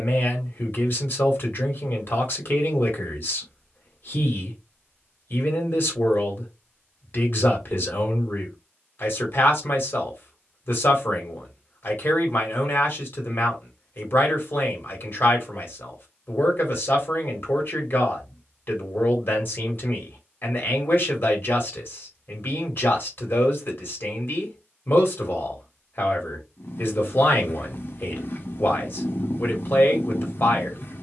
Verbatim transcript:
A man who gives himself to drinking intoxicating liquors, he, even in this world, digs up his own root. I surpassed myself, the suffering one. I carried mine own ashes to the mountain. A brighter flame I contrived for myself. The work of a suffering and tortured God did the world then seem to me. And the anguish of thy justice, in being just to those that disdain thee? Most of all, however, is the flying one hated. Wise, would it play with the fire